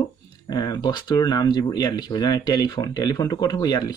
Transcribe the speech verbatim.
বস্তুৰ নাম যিবোৰ ইয়াত লিখিব যেনে টেলিফোন টেলিফোনটো ক'ত হ'ব ইয়াত